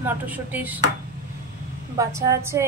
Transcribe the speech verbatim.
মটরশুঁটি বাছা আছে।